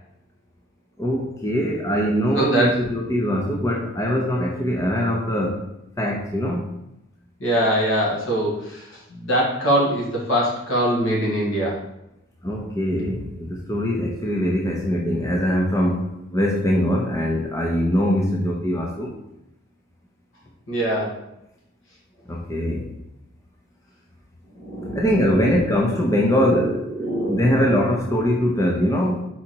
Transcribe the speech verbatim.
Okay, I So know this that, is Jyoti Vasu, but I was not actually aware of the facts, you know. yeah, yeah. So that cowl is the first cowl made in India. Okay, the story is actually very fascinating as I am from West Bengal and I know mister Jyoti Vasu. Yeah. Okay, I think uh, when it comes to Bengal, they have a lot of story to tell, you know.